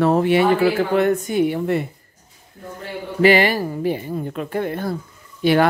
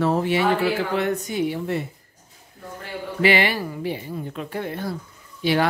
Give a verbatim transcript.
No, bien, ah, yo bien, creo que puede, sí, hombre. No, hombre, yo creo que bien, bien, yo creo que dejan. Llega